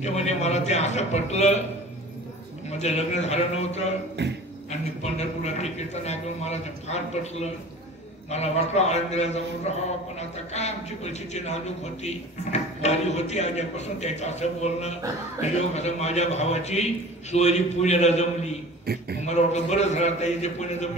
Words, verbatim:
म्हणजे मला ते असं पटलं, माझं लग्न झालं नव्हतं आणि पंढरपूरला कीर्तन ऐकून मला ते फार पटलं. मला वाटलं आळंदीला जाऊन राहावं, पण आता काय आमची परिस्थिती नाजूक होती, वारी होती. आजपासून त्याचं असं बोलणं योग असं माझ्या भावाची सोयरी पुण्याला जमली. मला वाटलं बरं झालं आता इथे पुणे जमली.